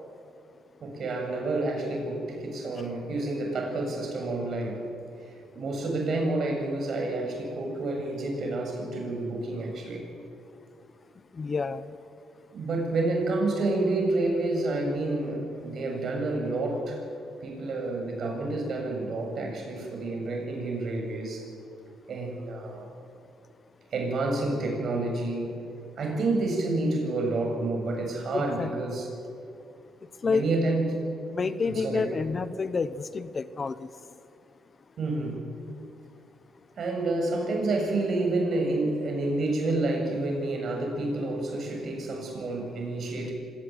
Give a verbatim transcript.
Okay, I've never actually booked tickets on using the Tatkal system online. Most of the time, what I do is I actually go to an agent and ask him to do the booking actually. Yeah, But when it comes to Indian Railways, I mean, they have done a lot. People, uh, the government has done a lot actually for the Indian Indian Railways and uh, advancing technology. I think they still need to do a lot more, but it's hard exactly. because It's like many attempts. I'm maintaining and sorry. enhancing the existing technologies. Hmm. And uh, sometimes I feel even in an individual like you and me and other people also should take some small initiative